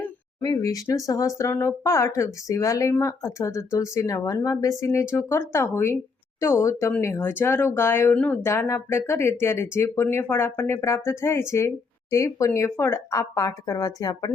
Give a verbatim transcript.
તમે વિષ્ણુ સહસ્ત્રનો પાઠ શિવાલયમાં અથવા તો તુલસીના વનમાં બેસીને જો કરતા હોય તો તમને હજારો ગાયોનું દાન આપણે કરીએ ત્યારે જે પુણ્યફળ આપણને પ્રાપ્ત થાય છે તે પુણ્યફળ આ પાઠ કરવાથી આપણને